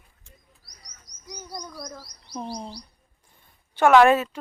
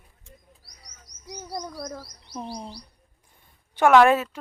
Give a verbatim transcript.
ও চল আর একটু